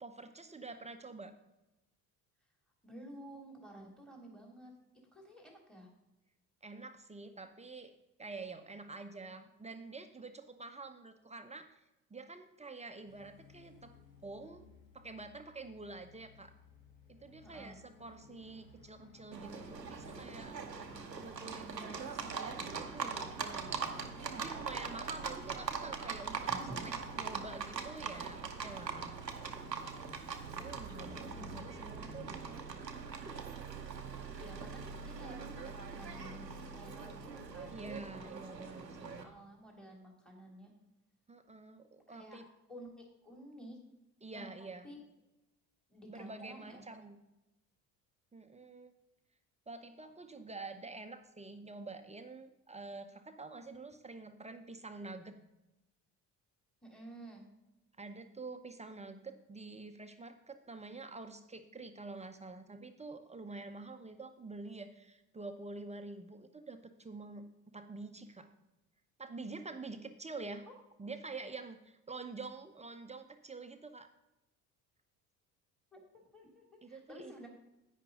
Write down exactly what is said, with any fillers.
Poverchest sudah pernah coba? Belum, kemarin tuh rame banget. Itu katanya enak ya? Enak sih, tapi kayak ya enak aja. Dan dia juga cukup mahal menurutku karena dia kan kayak ibaratnya kayak tepung, pakai butter, pakai gula aja ya Kak. Itu dia kayak Heeh. seporsi kecil-kecil gitu tuh bisa kayak dua puluh ribuan sekian itu lumayan. Jadi lumayan mahal menurutku, tapi kalau kayak untuk snack boba gitu ya oke lah. Tapi juga banget di sini sebenarnya tuh. Iya, karena dia kayak makanan boba gitu kan. Iya, iya benar sih. Heeh, modelan makanannya Heeh, waktu kayak it- unik-unik iya dan iya tapi berbagai dikantongin. macam. Mm-mm. Waktu itu aku juga ada enak sih nyobain. eh, kakak tahu gak sih dulu sering ngetren pisang nugget. Mm-mm. Ada tuh pisang nugget di Fresh Market namanya Our Cakery kalau nggak salah. Tapi itu lumayan mahal waktu itu aku beli ya dua puluh lima ribu itu dapat cuma empat biji kak. Empat biji empat biji kecil ya. Dia kayak yang lonjong lonjong kecil gitu kak. Itu tuh Tapi ih, sebenarnya